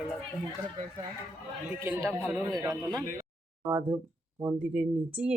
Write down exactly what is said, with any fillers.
বিকেলটা ভালো হয়ে গেল না? মাধব মন্দিরের নিচেই